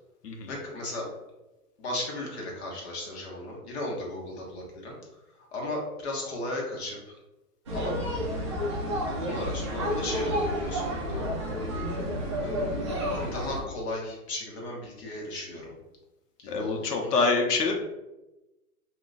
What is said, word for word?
Hı hı. Ve mesela başka bir ülkeyle karşılaştıracağım onu. Yine onu da Google'da bulabilirim. Ama biraz kolaya kaçıp tamam. Bunu araştırıyorum. Orada şey oluyorsun. Daha kolay bir şekilde ben bilgiye erişiyorum. E, bu çok daha iyi bir şey.